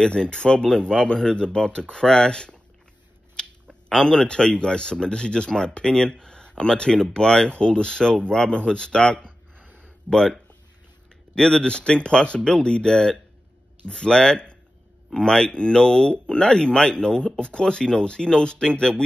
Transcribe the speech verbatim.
is in trouble and Robinhood is about to crash. I'm going to tell you guys something. This is just my opinion. I'm not telling you to buy, hold, or sell Robinhood stock. But there's a distinct possibility that Vlad might know. Not he might know. Of course he knows. He knows things that we